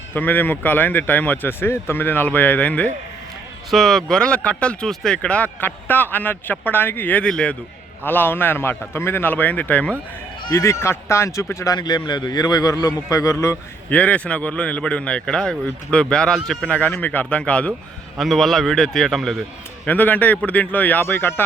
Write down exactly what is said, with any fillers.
తొమ్మిది ముక్కాలు అయింది, టైం వచ్చేసి తొమ్మిది నలభై ఐదు అయింది. సో గొర్రెల కట్టలు చూస్తే ఇక్కడ కట్ట అన్నది చెప్పడానికి ఏది లేదు, అలా ఉన్నాయన్నమాట. తొమ్మిది నలభై అయింది టైము. ఇది కట్ట అని చూపించడానికి ఏం లేదు. ఇరవై గొర్రెలు ముప్పై గొర్రెలు ఏరేసిన గొర్రెలు నిలబడి ఉన్నాయి ఇక్కడ. ఇప్పుడు బేరాలు చెప్పినా కానీ మీకు అర్థం కాదు, అందువల్ల వీడియో తీయటం లేదు. ఎందుకంటే ఇప్పుడు దీంట్లో యాభై కట్ట